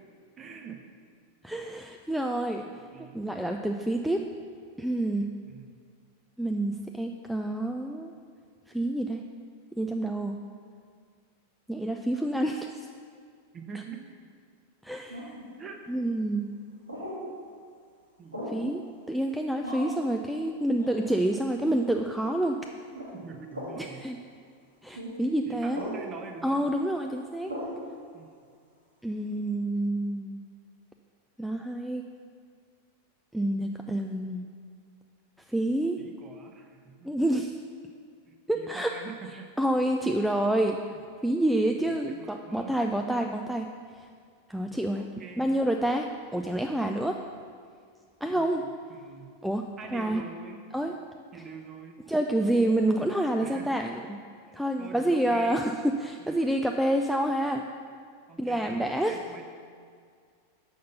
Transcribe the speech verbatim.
Rồi, lại là từ phí tiếp. Mình sẽ có phí gì đây? Gì trong đầu nhảy ra phí Phương Anh. Phí, tự nhiên cái nói phí xong rồi cái mình tự chỉ xong rồi cái mình tự khó luôn. Phí gì ta? Ồ oh, đúng rồi, chính xác. uhm, Nó hay uhm, được gọi là phí. Thôi chịu rồi. Phí gì ấy chứ. Bỏ, bỏ tay, bỏ tay, bỏ tay. Đó, chịu rồi. Bao nhiêu rồi ta? Ủa chẳng lẽ Hòa nữa? À không. Ủa Hòa ơi, chơi kiểu gì mình vẫn Hòa là sao ta? Thôi có gì uh, có gì đi cà phê sau ha. Đi làm đã.